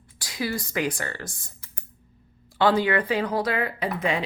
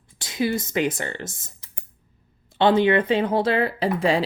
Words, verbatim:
two spacers on the urethane holder, and then